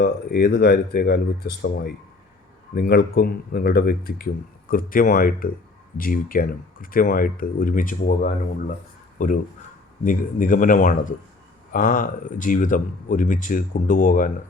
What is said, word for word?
ഏത് കാര്യത്തേക്കാളും വ്യത്യസ്തമായി നിങ്ങൾക്കും നിങ്ങളുടെ വ്യക്തിക്കും കൃത്യമായിട്ട് ജീവിക്കാനും കൃത്യമായിട്ട് ഒരുമിച്ച് പോകാനുമുള്ള ഒരു നിഗമനമാണത്. ആ ജീവിതം ഒരുമിച്ച് കൊണ്ടുപോകാൻ